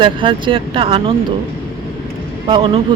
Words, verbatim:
দেখার যে একটা আনন্দ বা অনুভূতি